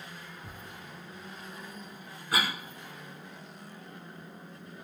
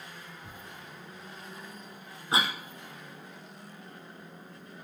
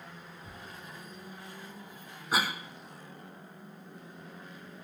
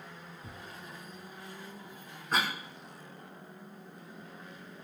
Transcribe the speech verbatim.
(no speech)